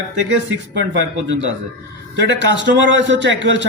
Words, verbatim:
থেকে six point five পর্যন্ত আছে। তো এটা কাস্টমার ওয়াইজ হচ্ছে অ্যাকুয়াল